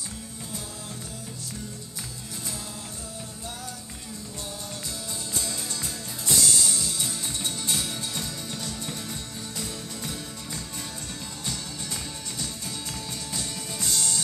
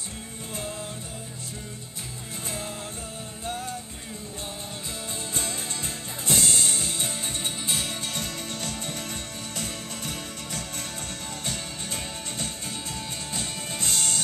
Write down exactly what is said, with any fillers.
(no speech)